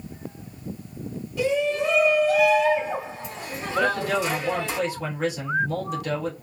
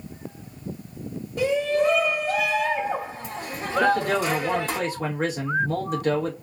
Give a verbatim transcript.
Put up the dough in a warm place when risen. Mold the dough with